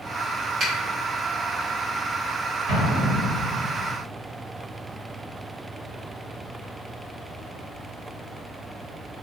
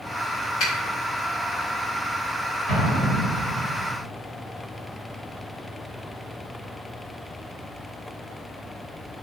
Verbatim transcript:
(no speech)